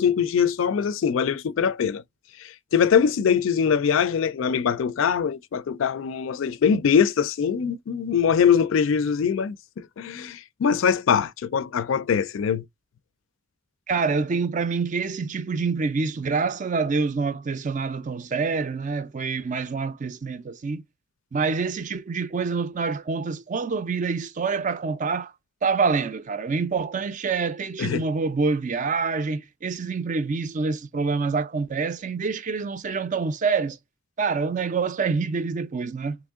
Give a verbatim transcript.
cinco dias só, mas assim, valeu super a pena. Teve até um incidentezinho na viagem, né? Que meu amigo bateu o carro, a gente bateu o carro num acidente bem besta, assim, morremos no prejuízozinho, mas, mas faz parte, acontece, né? Cara, eu tenho para mim que esse tipo de imprevisto, graças a Deus, não aconteceu nada tão sério, né? Foi mais um acontecimento assim. Mas esse tipo de coisa, no final de contas, quando vira história para contar, tá valendo, cara. O importante é ter tido uma boa, boa viagem. Esses imprevistos, esses problemas acontecem, desde que eles não sejam tão sérios. Cara, o negócio é rir deles depois, né?